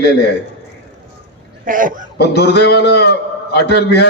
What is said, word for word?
आहेत. पण दुर्दैवानं अटल बिहारी